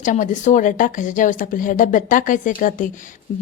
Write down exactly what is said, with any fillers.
त्याच्यामध्ये सोडा टाकायचा. ज्यावेळेस आपल्याला ह्या डब्यात टाकायचं आहे का ते